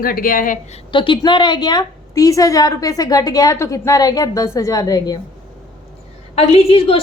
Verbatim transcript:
घट गया है तो कितना रह गया, तीस हजार रुपये से घट गया है तो कितना रह गया, दस हजार रह गया। अगली चीज